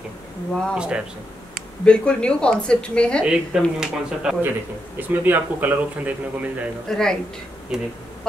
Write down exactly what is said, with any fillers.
इस टाइप से बिल्कुल न्यू कॉन्सेप्ट में है, एकदम न्यू कॉन्सेप्ट। आप ये देखें, इसमें भी आपको कलर ऑप्शन देखने को मिल जाएगा। राइट, ये देखिए